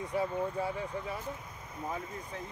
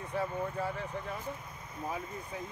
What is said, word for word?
बहुत ज़्यादा सजा दो, माल भी सही।